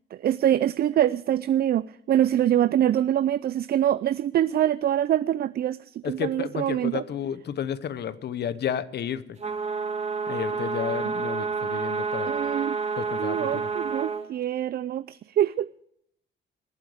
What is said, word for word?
Estoy, es que mi cabeza está hecho un lío. Bueno, si lo llevo a tener, ¿dónde lo meto? O sea, es que no, es impensable todas las alternativas que estoy Es que pensando en pa- este cualquier cosa momento. tú, tú tendrías que arreglar tu vida ya e irte. E irte ya de donde te estás viviendo para Mm, pues pensar a no, futuro. no quiero, no quiero.